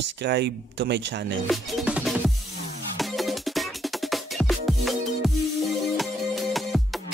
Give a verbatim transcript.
subscribe to my channel.